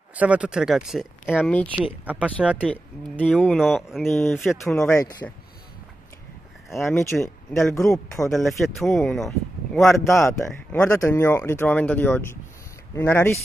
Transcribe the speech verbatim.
Salve a tutti ragazzi e amici appassionati di Uno, di Fiat Uno vecchie, e amici del gruppo delle Fiat Uno. Guardate, guardate il mio ritrovamento di oggi, una rarissima